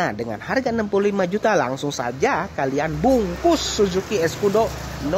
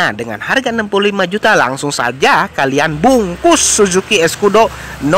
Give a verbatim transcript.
Nah, dengan harga enam puluh lima juta langsung saja kalian bungkus Suzuki Escudo